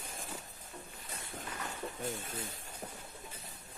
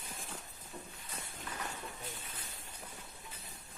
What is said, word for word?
Sí, sí.